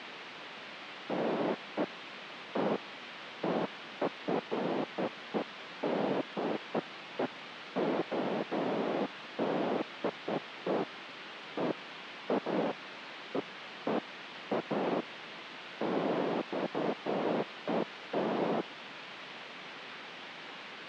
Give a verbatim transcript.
(no speech)